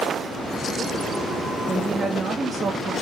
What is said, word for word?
Und sie halt nach dem Socken.